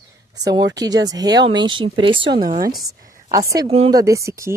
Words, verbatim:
São orquídeas realmente impressionantes. A segunda desse kit